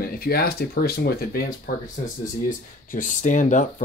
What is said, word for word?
If you asked a person with advanced Parkinson's disease to stand up from